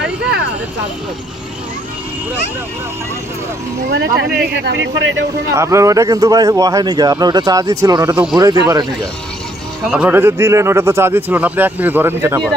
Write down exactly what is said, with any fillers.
আপনার ওইটা কিন্তু ভাই হয়নি কে, আপনার ওইটা চার্জই ছিল না, ওটা তো ঘুরাইতে পারেনি কে, আপনার ওটা যে দিলেন ওটা তো চার্জই ছিল না, আপনি এক মিনিট ধরেন কেন?